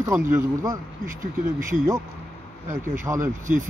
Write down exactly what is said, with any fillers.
Kandırıyoruz burada. Hiç Türkiye'de bir şey yok. Herkes halen